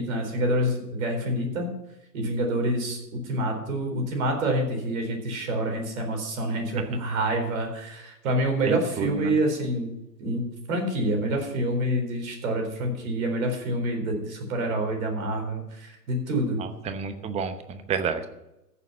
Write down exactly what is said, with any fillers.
Nas Vingadores Guerra Infinita e Vingadores Ultimato. Ultimato a gente ri, a gente chora, a gente se emociona, a gente fica com raiva. Pra mim, o melhor Tem tudo, né? filme, assim, em franquia, melhor filme de história de franquia, melhor filme de, de super-herói da Marvel, de tudo. Nossa, é muito bom, verdade.